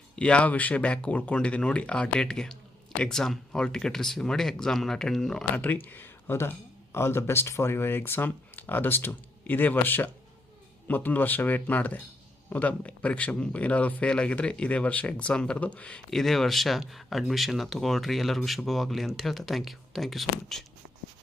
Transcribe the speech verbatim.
ಯಾವ ವಿಷಯ ಬ್ಯಾಕ್ ಉಳ್ಕೊಂಡಿದೆ ನೋಡಿ ಆ ಡೇಟ್ಗೆ ಎಕ್ಸಾಮ್ ಹಾಲ್ ಟಿಕೆಟ್ ರಿಸೀವ್ ಮಾಡಿ ಎಕ್ಸಾಮನ್ನು ಅಟೆಂಡ್ ಮಾಡಿರಿ. ಹೌದಾ, all the best for your exam. ಆದಷ್ಟು ಇದೇ ವರ್ಷ ಮತ್ತೊಂದು ವರ್ಷ ವೇಟ್ ಮಾಡಿದೆ, ಹೌದಾ, ಪರೀಕ್ಷೆ ಏನಾದರೂ ಫೇಲ್ ಆಗಿದ್ದರೆ ಇದೇ ವರ್ಷ ಎಕ್ಸಾಮ್ ಬರೆದು ಇದೇ ವರ್ಷ ಅಡ್ಮಿಷನ್ನ ತೊಗೊಳ್ರಿ. ಎಲ್ಲರಿಗೂ ಶುಭವಾಗಲಿ ಅಂತ ಹೇಳ್ತಾ thank you thank you so much.